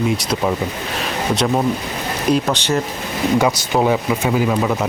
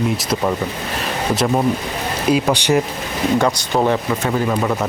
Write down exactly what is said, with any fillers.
নিয়ে যেতে পারবেন। তো যেমন এই পাশে গাছতলায় আপনার ফ্যামিলি মেম্বাররা